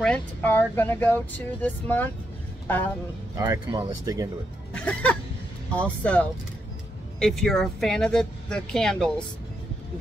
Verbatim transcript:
rent are gonna go to this month. Um, All right, come on, let's dig into it. Also, if you're a fan of the, the candles,